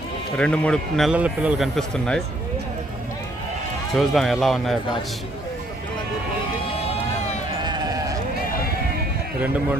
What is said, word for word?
రెండు మూడు నెలల పిల్లలు కనిపిస్తున్నాయి. చూద్దాం ఎలా ఉన్నాయో బ్యాచ్. రెండు మూడు